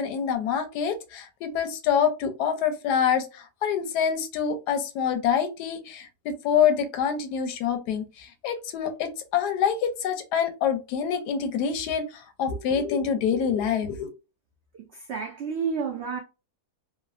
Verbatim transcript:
In the markets, people stop to offer flowers or incense to a small deity before they continue shopping. It's mo- it's uh, like it's such an organic integration of faith into daily life. Exactly, you're right.